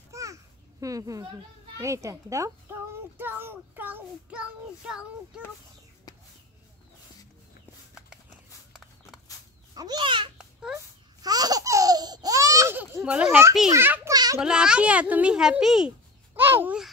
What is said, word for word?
হুম হুম হুম এইটা দাও বলো হ্যাপি বলো আফিয়া তুমি হ্যাপি